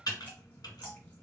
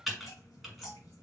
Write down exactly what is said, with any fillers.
(no speech)